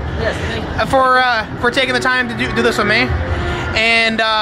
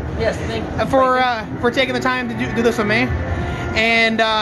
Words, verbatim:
Yes, thank you. For, uh, for taking the time to do, do this with me. And, uh,